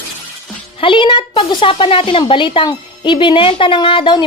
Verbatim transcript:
Halina't pag-usapan natin ang balitang ibinenta na nga daw ni